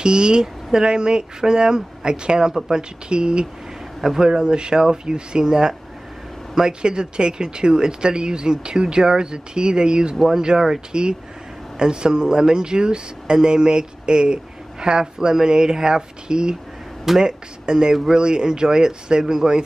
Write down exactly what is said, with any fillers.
tea that I make for them. I can up a bunch of tea. I put it on the shelf. You've seen that. My kids have taken to, instead of using two jars of tea, they use one jar of tea and some lemon juice, and they make a half lemonade, half tea mix, and they really enjoy it. So they've been going